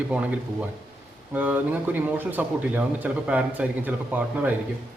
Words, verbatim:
പോകണമെങ്കിൽ പോകാൻ. നിങ്ങൾക്കൊരു ഇമോഷണൽ സപ്പോർട്ട് ഇല്ല. ചിലപ്പോൾ പാരൻസ് ആയിരിക്കും, ചിലപ്പോൾ പാർട്ട്ണർ ആയിരിക്കും.